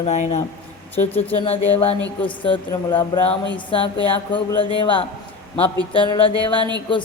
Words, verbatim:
నాయన చుచ్చుచున్న దేవా నీకు స్తోత్రములు. అబ్రాహాము ఇస్సాకు యాకోబుల దేవా మా పితరుల దేవా నీకు